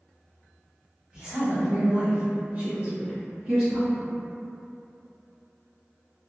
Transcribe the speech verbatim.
"He's had it in real life," she whispered. "Here's Papa."